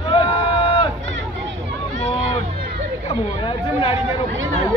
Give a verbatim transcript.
Kamu, kamu, jangan lari